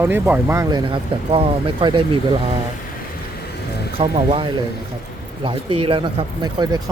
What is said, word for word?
ตอนนี้บ่อยมากเลยนะครับแต่ก็ไม่ค่อยได้มีเวลาเข้ามาไหว้เลยนะครับหลายปีแล้วนะครับไม่ค่อยได้เข้า